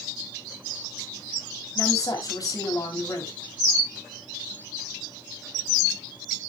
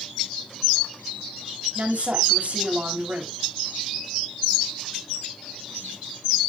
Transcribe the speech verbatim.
None such were seen along the route.